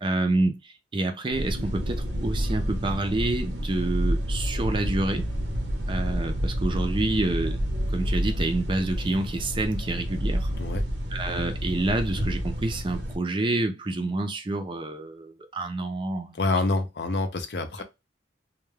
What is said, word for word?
Hem et après, est-ce qu'on peut peut-être aussi un peu parler de sur la durée? Heu, parce qu'aujourd'hui, heu, comme tu as dit, tu as une base de clients qui est saine, qui est régulière. Ouais. Heu et là, de ce que j'ai compris, c'est un projet plus ou moins sur, heu, un an, Ouais, un un an, un an parce qu'après